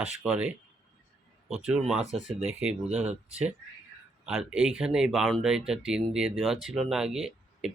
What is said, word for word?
চাষ করে, প্রচুর মাছ আছে দেখেই বোঝা যাচ্ছে। আর এইখানে এই বাউন্ডারিটা টিন দিয়ে দেওয়া ছিল না আগে,